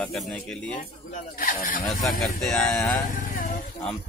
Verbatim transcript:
करने के लिए और हमेशा करते आए हैं हम।